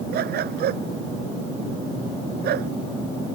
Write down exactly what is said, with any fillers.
(no speech)